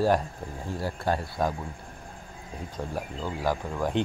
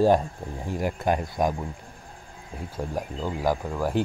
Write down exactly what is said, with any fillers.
है तो यहीं रखा है साबुन, यही सब लोग लापरवाही